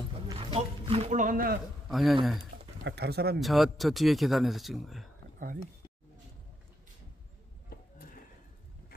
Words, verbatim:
어? 뭐 올라갔나? 아니 아니 아니. 아, 다른 사람이. 저, 저 뒤에 계단에서 찍은 거예요. 아니.